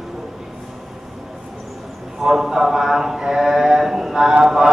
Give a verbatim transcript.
คนตะบางแขนนาบา